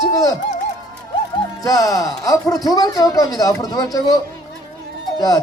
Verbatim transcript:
친구들, 자 앞으로 두 발자국 갑니다. 앞으로 두 발자국. 자